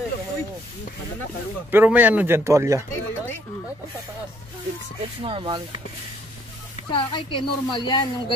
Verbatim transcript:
Pero may ano dyan, tuwalya. It's, it's normal. Sa kay normal yan.